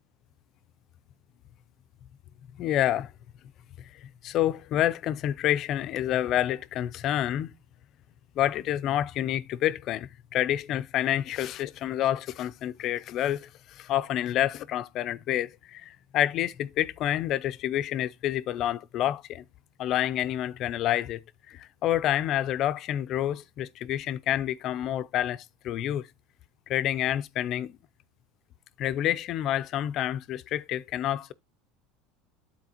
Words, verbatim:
Yeah. So, wealth concentration is a valid concern, but it is not unique to Bitcoin. Traditional financial systems also concentrate wealth, often in less transparent ways. At least with Bitcoin, the distribution is visible on the blockchain, allowing anyone to analyze it. Over time, as adoption grows, distribution can become more balanced through use, trading, and spending. Regulation, while sometimes restrictive, can also